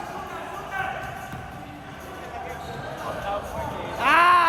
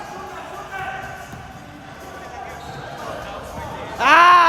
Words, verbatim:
Ah!